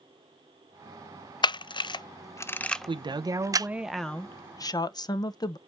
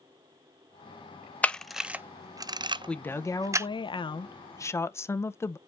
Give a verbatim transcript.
We dug our way out, shot some of the